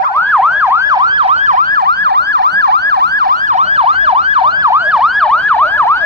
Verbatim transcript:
(no speech)